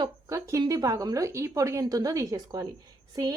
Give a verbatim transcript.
యొక్క కింది భాగంలో ఈ పొడుగు ఎంత ఉందో తీసేసుకోవాలి. సేమ్